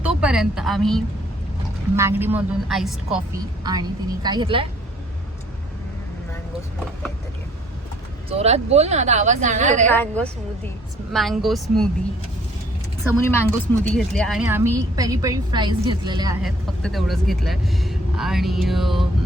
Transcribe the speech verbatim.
तोपर्यंत आम्ही मॅगडीमधून iced coffee आणि तिने काय घेतलंय मँगो स्मूदी काहीतरी जोरात बोल ना आता आवाज जाणार आहे mango smoothie mango smoothie समूनी mango smoothie घेतली आणि आम्ही पेरी पेरी फ्राईज घेतलेले आहेत फक्त तेवढंच घेतलंय आणि